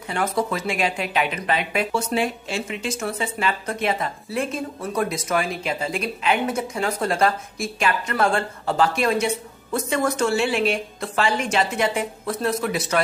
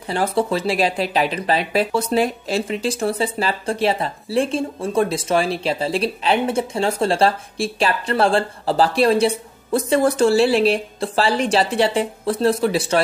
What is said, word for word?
Thanos को खोजने गए थे टाइटन प्लैनेट पे, उसने इन्फिनिटी स्टोन से स्नैप तो किया था लेकिन उनको डिस्ट्रॉय नहीं किया था। लेकिन एंड में जब थेनोस को लगा कि कैप्टन मार्वल और बाकी एवेंजर्स उससे वो स्टोन ले लेंगे तो फाइनली जाते जाते उसने उसको डिस्ट्रॉय